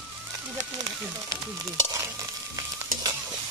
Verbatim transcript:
Tidak